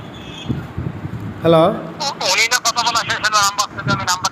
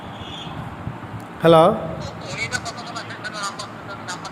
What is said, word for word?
Hello.